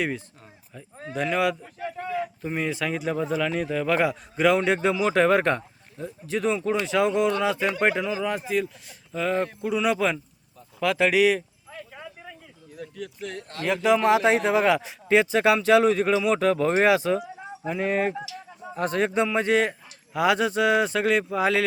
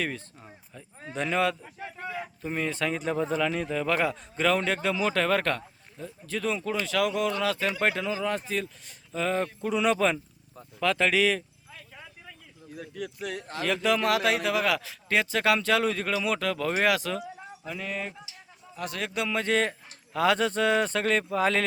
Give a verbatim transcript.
तेवीस. धन्यवाद तुम्ही सांगितल्याबद्दल. आणि बघा ग्राउंड एकदम मोठं आहे बरं का. जिथून कुठून शावगावरून असतील, पैठणवरून असतील, कुठून पण पातळी एकदम. आता इथं बघा टेचचं काम चालू आहे तिकडं मोठं भव्य असं. आणि असं एकदम म्हणजे आजच सगळे आलेले